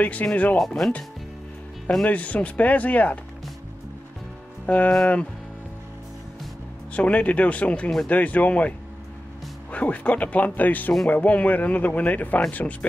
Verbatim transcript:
weeks in his allotment, and these are some spares he had. Um, so we need to do something with these, don't we? We've got to plant these somewhere. One way or another we need to find some space.